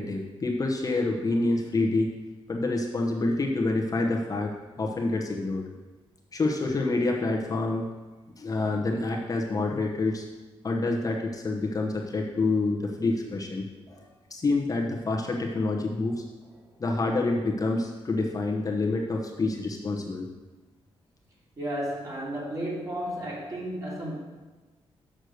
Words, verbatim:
People share opinions freely, but the responsibility to verify the fact often gets ignored. Should social media platform uh, then act as moderators, or does that itself becomes a threat to the free expression? It seems that the faster technology moves, the harder it becomes to define the limit of speech responsible. Yes, and the platforms acting as a